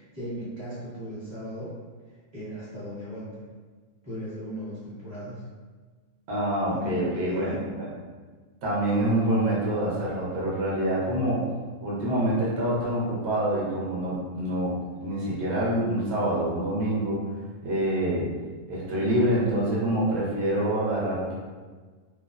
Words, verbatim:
Y ahí me casco todo el sábado en hasta donde aguante. Podría ser una o dos temporadas. Ah, ok, ok, bueno. También es un buen método de hacerlo, pero en realidad como últimamente he estado tan ocupado y como no, no, ni siquiera un sábado o un domingo eh, estoy libre, entonces como prefiero agarrar